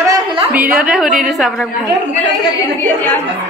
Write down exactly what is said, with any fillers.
ভিডিওতে সুধি দিছো আপোনাক